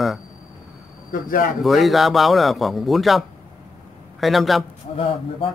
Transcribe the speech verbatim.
À. Cực ra, cực với giá báo là khoảng bốn trăm hay năm trăm. À,